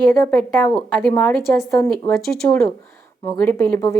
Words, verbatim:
ఏదో పెట్టావు, అది మాడి చేస్తోంది, వచ్చి చూడు. మొగుడి పిలుపు